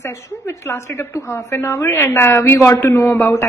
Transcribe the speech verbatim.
session which lasted up to half an hour, and uh, we got to know about